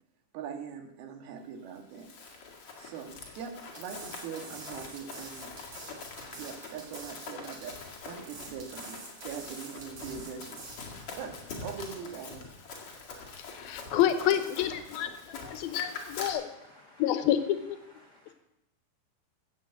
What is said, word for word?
But I am, and I'm happy about that. So, yep, life is good, I'm happy, and yep, that's all I feel about that. I think it's said something. That's what you're going to do eventually. Over to you guys. Quick, quick, get it, man. That's a good.